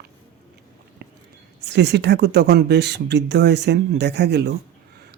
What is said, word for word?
শ্রী শ্রী ঠাকুর তখন বেশ বৃদ্ধ হয়েছেন। দেখা গেল